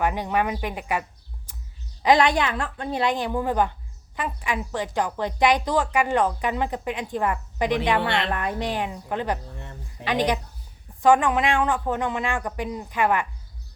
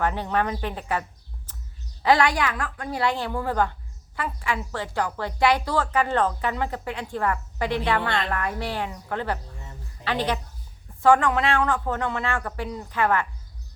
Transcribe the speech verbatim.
ป่าหนึ่งมามันเป็นแต่การหลายอย่างเนาะมันมีหลายแง่มุมไปบ่ทั้งอันเปิดจอกเปิดใจตัวกันหลอกกันมันก็เป็นอันที่ว่าประเด็นดราม่าหลายแมนก็เลยแบบอันนี้ก็ซ้อนน้องมะนาวเนาะเพราะน้องมะนาวก็เป็นค่ะว่า